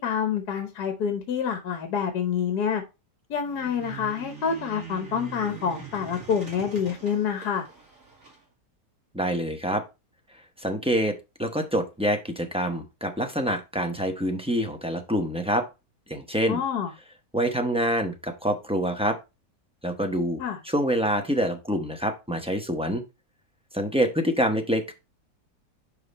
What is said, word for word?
กรรมการใช้พื้นที่หลากหลายแบบอย่างนี้เนี่ยยังไงนะคะให้เข้าใจความต้องการของแต่ละกลุ่มเนี่ยดีขึ้นนะคะได้เลยครับสังเกตแล้วก็จดแยกกิจกรรมกับลักษณะการใช้พื้นที่ของแต่ละกลุ่มนะครับอย่างเช่นอ๋อวัยทำงานกับครอบครัวครับแล้วก็ดูค่ะช่วงเวลาที่แต่ละกลุ่มนะครับมาใช้สวนสังเกตพฤติกรรมเล็ก